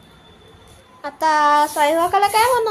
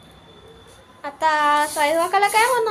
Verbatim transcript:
आता स्वयंपाकाला काय बनव